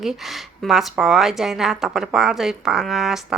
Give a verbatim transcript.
মাছ পাওয়াই যায় না, তারপরে পাওয়া যায় পাঙাশ,